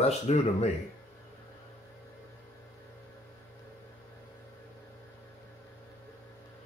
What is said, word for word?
That's new to me.